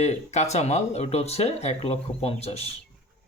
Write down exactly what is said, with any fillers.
কাঁচামাল ওটা হচ্ছে এক লক্ষ পঞ্চাশ।